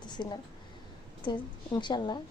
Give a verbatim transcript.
পারতেছি না। তো ইনশাল্লাহ